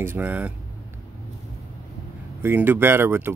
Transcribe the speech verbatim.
Man, we can do better with the